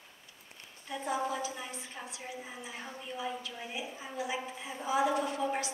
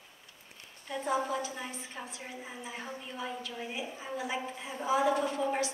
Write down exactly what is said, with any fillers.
That's all for tonight's concert, and I hope you all enjoyed it. I would like to have all the performers